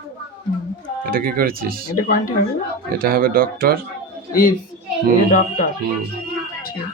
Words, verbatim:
এটা কি করেছিস? এটা কোনটা হবে? এটা হবে ডক্টর ইফ ডক্টর হুম